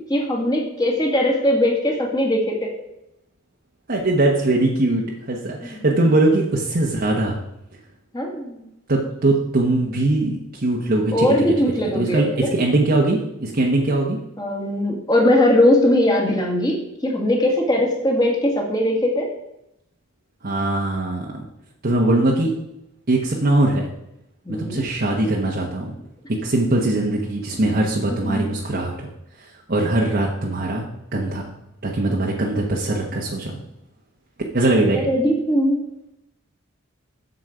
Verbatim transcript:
कि हमने कैसे टेरेस पे बैठ के सपने देखे थे। अरे दैट्स वेरी क्यूट। ऐसा तुम बोलो कि उससे ज्यादा, हाँ, तब तो तुम भी क्यूट लोगे। ठीक है और ठीक भी है ठीक है क्यूट ठीक है। तो इसका लगोगे, ठीक है। इसकी एंडिंग क्या होगी? इसकी एंडिंग क्या होगी? अम, और मैं हर रोज तुम्हें याद दिलाऊंगी कि हमने कैसे टेरेस पे बैठ के सपने देखे थे। हाँ, तो मैं बोलूँगा कि एक सपना और है। मैं तुमसे हम्म, शादी करना चाहता हूँ, एक सिंपल सी जिंदगी जिसमें हर सुबह तुम्हारी मुस्कुराहट हो और हर रात तुम्हारा कंधा, ताकि मैं तुम्हारे कंधे पर सर रखकर सो जाऊँ। कैसा लगेगा मैं ये? रेडी हूँ।